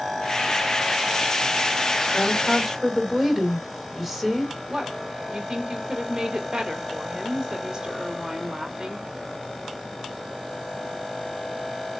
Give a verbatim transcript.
One touch for the bleeding, you see? What? You think you could have made it better for him? Said Mister Irwine, laughing.